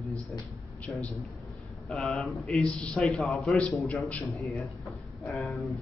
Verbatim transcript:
it is they've chosen, um, is to take our very small junction here, um,